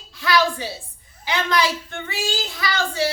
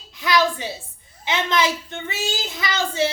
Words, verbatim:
houses. And my three houses